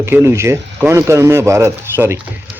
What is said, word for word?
લખેલું છે કણ કણ મેં ભારત સોરી